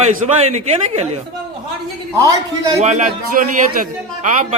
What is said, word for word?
सुबह निके ने गेलियो आ खिलाई वाला जोनिए आप